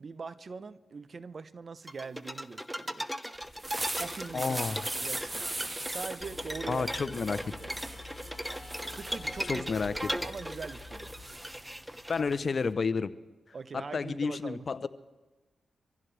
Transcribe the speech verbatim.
Bir bahçıvanın ülkenin başına nasıl geldiğini gösteriyor. Sadece doğru. Aa çok merak ettim. Sıkıcı, çok, çok merak ettim. Ama güzel bir şey. Ben öyle şeylere bayılırım. Okay, hatta gideyim şimdi bir patlat.